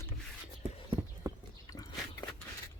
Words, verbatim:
(no speech)